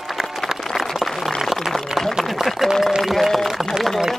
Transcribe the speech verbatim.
ありがとうございます。